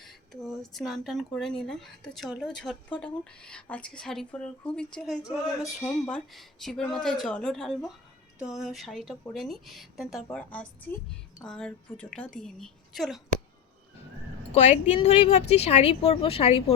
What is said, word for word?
তো স্নান টান করে নিলাম। তো চলো ঝটপট এখন আজকে শাড়ি পরার খুব ইচ্ছে হয়েছে, আজকে সোমবার, শিবের মাথায় জলও ঢালবো। তো শাড়িটা পরে নিই, দেন তারপর আসছি আর পুজোটা দিয়ে নিই। চলো, কয়েকদিন ধরেই ভাবছি শাড়ি পরবো শাড়ি পরবো